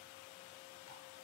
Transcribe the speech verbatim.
(no speech)